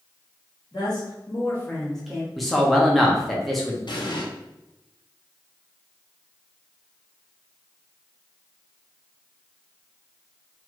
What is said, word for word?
Thus, more friends came. We saw well enough that this would...